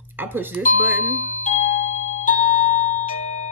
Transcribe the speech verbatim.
I push this button.